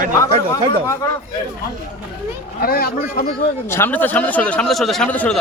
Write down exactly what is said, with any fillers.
সামনে সামনে সামনে সামনে সামনে